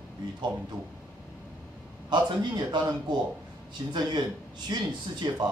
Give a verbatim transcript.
与透明度。他曾经也担任过行政院虚拟世界法